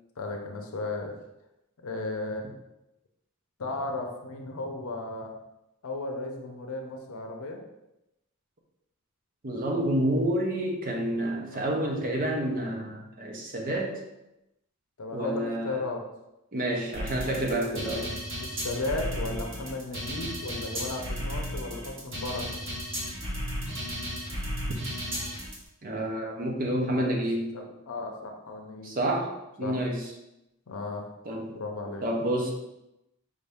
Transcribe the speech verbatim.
أسألك أنا سؤال. أه تعرف مين هو أول رئيس جمهورية لمصر العربية؟ نظام جمهوري كان في أول تقريبا آه، السادات. طب أقول لك ولا اختيارات. ماشي عشان أتأكد بقى في الأول. السادات ولا محمد نجيب ولا جمال عبد الناصر ولا حسني مبارك؟ آه، ممكن أقول محمد نجيب. طب اه صح، محمد نجيب. صح؟ صح. نايس. اه طب برافو عليك. طب بص،